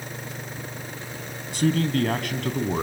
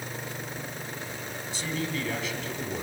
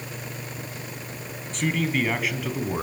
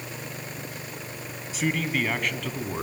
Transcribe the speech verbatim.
Suiting the action to the word.